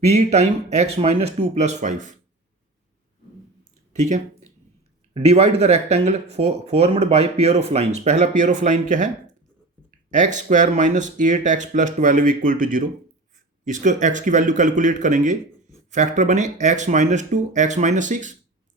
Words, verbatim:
P time x minus two plus five, ठीक है। Divide the rectangle formed by pair of lines. पहला pair of line क्या है, x square minus eight x plus twelve equal to zero. इसको x की value calculate करेंगे, factor बने x minus two, x minus six,